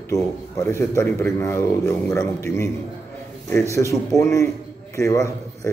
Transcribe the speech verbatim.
Esto parece estar impregnado de un gran optimismo. Eh, se supone que va,